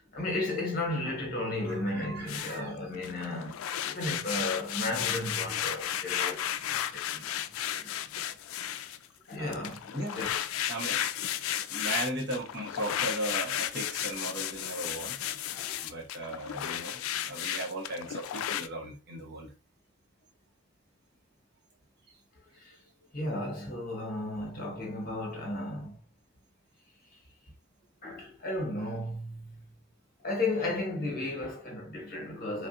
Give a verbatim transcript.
I mean, it's it's not related to only women. I think. Uh, I mean, uh, even if uh, a man wouldn't want uh, their wife to be mistaken, yeah, Yeah. just I mean, man with a mm, proper uh, ethics and morals is never won. But uh, you know, uh, we have all kinds of people around in the world. yeah. So uh, talking about, uh, I don't know. I think I think the way was kind of different because